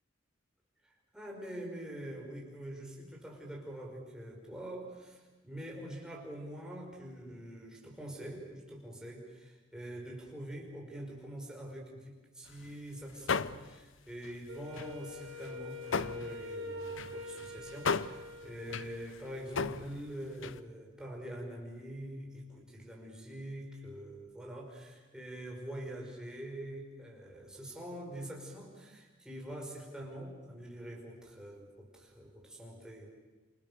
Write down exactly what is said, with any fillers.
Ah, mais, mais oui, oui, je suis tout à fait d'accord avec euh, toi. Mais en général, pour moi, que je te conseille, je te conseille euh, de trouver ou bien de commencer avec des petits accès. Et ils vont certainement euh, votre association. Et, par exemple, euh, parler à un ami, écouter de la musique, euh, voilà, et voyager. Euh, ce sont des actions qui vont certainement améliorer votre, euh, votre, votre santé